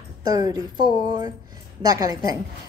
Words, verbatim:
thirty-four, that kind of thing.